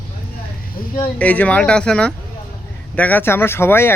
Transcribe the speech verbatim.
এই যে মালটা আছে না, দেখা যাচ্ছে আমরা সবাই